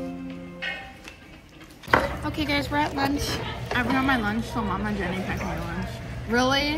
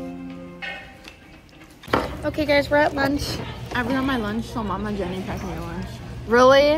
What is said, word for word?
Okay guys, we're at lunch. I brought my lunch, so Mama Jenny packed me a lunch. Really?